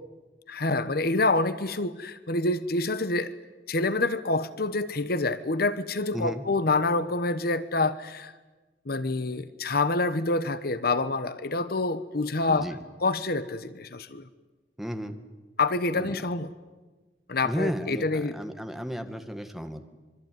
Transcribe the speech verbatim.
হ্যাঁ, মানে এরা অনেক কিছু মানে যে জিনিসটা হচ্ছে যে ছেলেমেয়েদের একটা কষ্ট যে থেকে যায়, ওইটার পিছনে যে হু, হু। কত নানা রকমের যে একটা মানি ঝামেলার ভিতরে থাকে বাবা-মারা, এটাও তো বুঝা জি। কষ্টের একটা জিনিস আসলে। হু, হু। আপনি কি এটা নিয়ে আ সহমত? মানে আপনার হ্যাঁ, কি আমি এটা আ নিয়ে আমি আমি আমি আপনার সঙ্গে সহমত।